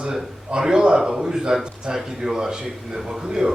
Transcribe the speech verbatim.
arıyorlar da o yüzden terk ediyorlar şeklinde bakılıyor.